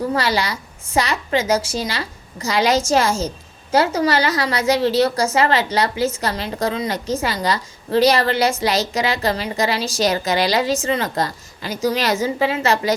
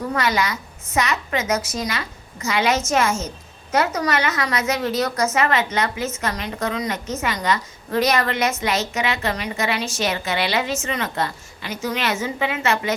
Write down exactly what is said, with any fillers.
तुम्हाला सात प्रदक्षिणा घालायच्या आहेत। तर तुम्हाला हा माझा व्हिडिओ कसा वाटला प्लीज कमेंट करून नक्की सांगा। व्हिडिओ आवडल्यास लाईक करा, कमेंट करा आणि शेअर करायला विसरू नका। आणि तुम्ही अजूनपर्यंत आपल्या